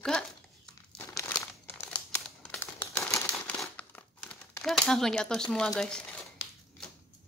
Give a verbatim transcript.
Buka. Ya, langsung jatuh semua guys.